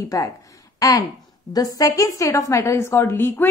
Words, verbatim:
bag. And the second state of matter is called liquid